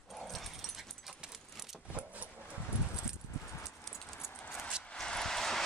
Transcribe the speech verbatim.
(no speech)